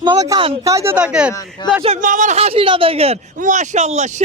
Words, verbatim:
মামা খান, খাইতে থাকেন। দর্শক মামার হাসিটা দেখেন, মাশাআল্লাহ।